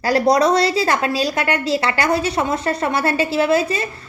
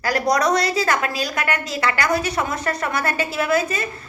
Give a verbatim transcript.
তাহলে বড় হয়েছে, তারপর নেল কাটার দিয়ে কাটা হয়েছে, সমস্যার সমাধানটা কীভাবে হয়েছে,